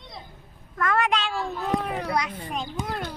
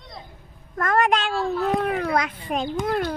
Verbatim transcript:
মামা দেখ আছে